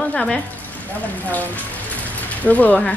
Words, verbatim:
Sao bé? Béo bình thường. Vừa vừa hả?